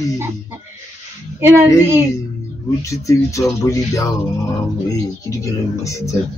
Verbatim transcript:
E na di. O tshitse bitsong bodi dia ho e ke di ke re busitse.